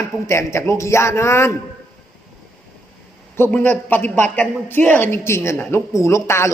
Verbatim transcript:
ปรุงแต่งจากโลกียะงานพวกมึงปฏิบัติกันมึงเชื่อกันจริงๆกันน่ะหลวงปู่หลวงตา